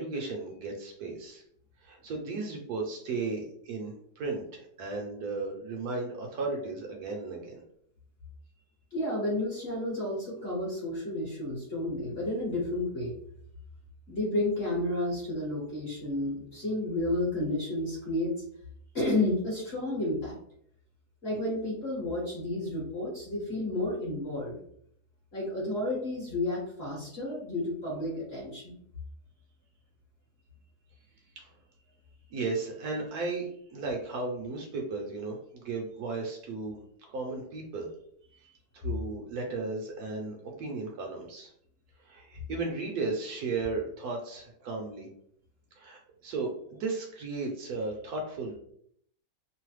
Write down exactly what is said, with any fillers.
education gets space. So these reports stay in print and uh, remind authorities again and again. Yeah, the news channels also cover social issues, don't they? But in a different way. They bring cameras to the location. Seeing real conditions creates a strong impact. Like when people watch these reports, they feel more involved. Like authorities react faster due to public attention. Yes, and I like how newspapers, you know, give voice to common people through letters and opinion columns. Even readers share thoughts calmly. So this creates a thoughtful